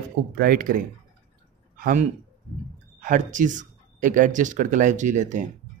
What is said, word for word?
को ब्राइट करें। हम हर चीज़ एक एडजस्ट करके लाइफ जी लेते हैं,